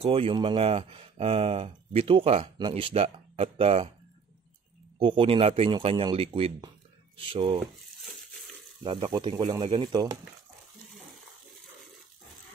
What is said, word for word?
ko yung mga uh, bituka ng isda at uh, kukunin natin yung kanyang liquid. So, dadakutin ko lang na ganito.